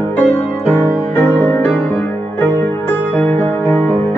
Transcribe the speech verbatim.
(no speech)